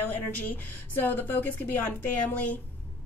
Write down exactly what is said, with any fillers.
energy. So the focus could be on family,